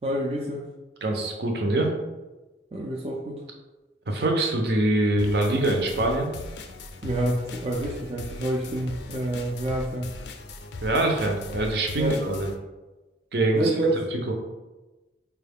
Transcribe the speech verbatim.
Hi, wie geht's dir? Ganz gut und dir? Ja, mir geht's auch gut. Verfolgst du die La Liga in Spanien? Ja, super wichtig eigentlich, weil ich bin äh, Real-Fan. Real-Fan? Ja, die spielen Ja, gerade gegen echt Celta jetzt? Vigo.